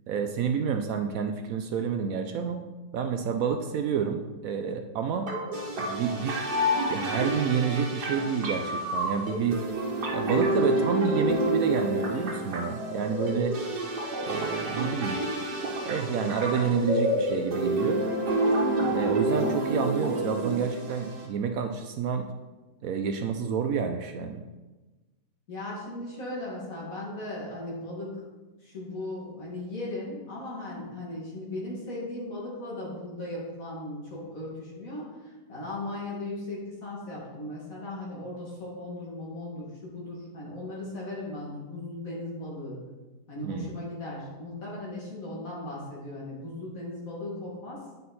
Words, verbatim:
Eee, seni bilmiyorum, sen kendi fikrini söylemedin gerçi ama ben mesela balık seviyorum. Eee, ama bir bir ya, her gün yenecek bir şey değil gerçekten. Yani bu bir ya, balık da böyle tam bir yemek gibi de gelmiyor, biliyor musun bana? Yani böyle, eee, ne bileyim, eh, yani arada yenebilecek bir şey gibi geliyor. Eee, o yüzden çok iyi anlıyorum. Trabzon gerçekten yemek açısından, eee, yaşaması zor bir yermiş yani. Ya şimdi şöyle mesela ben de hani balık şu bu hani yerim ama hani, hani şimdi benim sevdiğim balıkla da burada yapılan çok örtüşmüyor. Ben Almanya'da yüksek lisans yaptım mesela hani orada somondur, momondur, şu budur. Hani onları severim ben. Buzlu deniz balığı. Hani Hı. hoşuma gider. Muhtemelen eşim de ondan bahsediyor. Hani buzlu deniz balığı kokmaz.